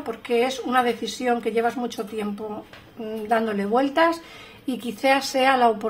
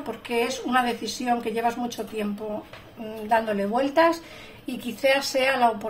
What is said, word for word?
porque es una decisión que llevas mucho tiempo dándole vueltas y quizás sea la oportunidad